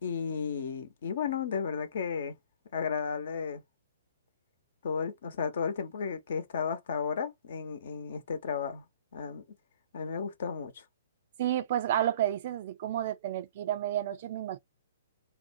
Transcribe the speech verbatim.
Y, y bueno, de verdad que agradable todo el, o sea, todo el tiempo que, que he estado hasta ahora en, en este trabajo. A, a mí me gusta mucho. Sí, pues a lo que dices, así como de tener que ir a medianoche, me imagino